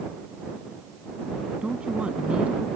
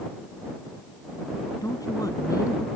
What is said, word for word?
Don't you want me to